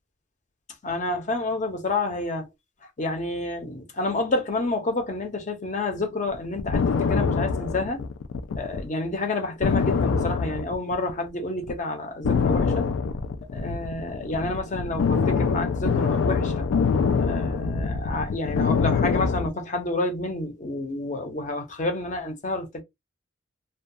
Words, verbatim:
انا فاهم قصدك بصراحه. هي يعني انا مقدر كمان موقفك، ان انت شايف انها ذكرى ان انت عايز تفتكرها مش عايز تنساها. آه، يعني دي حاجه انا بحترمها جدا بصراحه. يعني اول مره حد يقول لي كده على ذكرى وحشه. آه، يعني انا مثلا لو بفتكر معاك ذكرى وحشه، آه، ع- يعني لو لو حاجه مثلا، لو فات حد قريب مني و- وهتخيرني ان انا انساها ولا